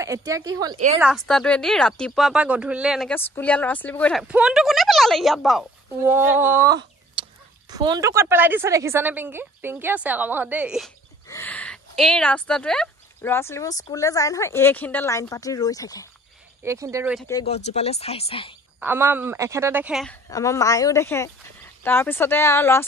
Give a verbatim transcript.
এতিয়া কি হল এই ৰাস্তাটোৱেদি ৰাতিপুৱা পৰা গধূলি এনেকে স্কুলীয়া ল'ৰা ছোৱালী গৈ থাকে ফোনটো কোনে পেলালে ইয়াত বাও ও ফোনটো কত পেলাই দিছে দেখিছানে পিংকি পিংকি আছে আকৌ দেই এই ৰাস্তাটোৱে ল'ৰা ছোৱালীবোৰ স্কুললে যায় নহয় এইখিনতে লাইন পাতি ৰৈ থাকে এইখিনতে ৰৈ থাকে গছজোপালে চাই চাই আমাৰ এখেতে দেখে আমাৰ মায়েও দেখে তাৰ পিছতে ল'ৰা